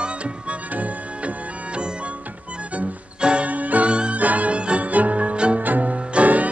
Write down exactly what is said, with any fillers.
(no speech)